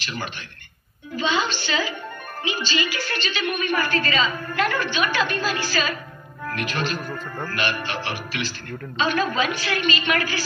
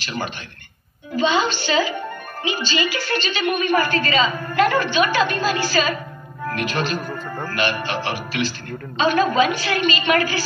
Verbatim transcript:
Picture ಮಾಡ್ತಾ ಇದ್ದೀನಿ. Wow sir, ನೀವು ಜೆಕೆ ಸರ್ ಜೊತೆ ಮೂವಿ ಮಾಡ್ತಿದ್ದೀರಾ? ನಾನು ಅವ್ರ ದೊಡ್ಡ ಅಭಿಮಾನಿ ಸರ್. ನಿಜವಾಗ್ಲೂ ನಾನು ಅವ್ರು ತಿಳಿಸ್ತೀನಿ. ಅವ್ರನ್ನ ಒಂದ್ಸರಿ ಮೀಟ್ ಮಾಡಿದ್ರೆ